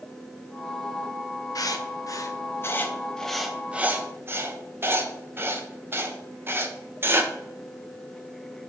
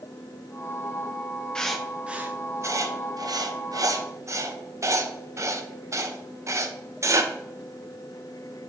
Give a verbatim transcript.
(no speech)